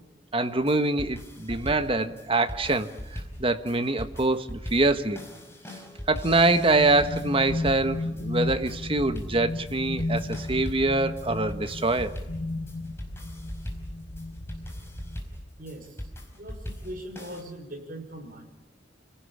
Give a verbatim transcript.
and removing it demanded action that many opposed fiercely. At night, I asked myself whether history would judge me as a savior or a destroyer. Yes, your situation was different from mine.